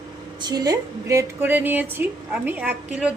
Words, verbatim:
ছিলে গ্রেট করে নিয়েছি। আমি এক কিলো